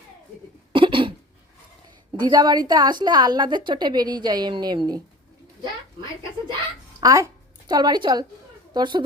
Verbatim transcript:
দিদা বাড়িতে আসলে আহ্লাদের চোটে বেরিয়ে যায় এমনি এমনি। আয় চল বাড়ি চল, তোর শুধু